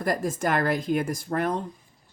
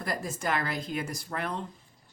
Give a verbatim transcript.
Look at this die right here, this round.